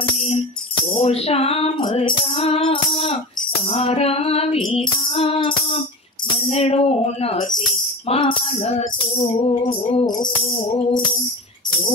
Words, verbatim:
ओ श्याम राम तारा विना मनडो नथी मानतो।